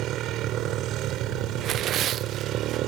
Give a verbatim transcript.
(no speech)